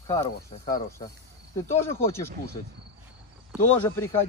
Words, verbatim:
Хорошая, хорошая. Ты тоже хочешь кушать? Тоже приходи.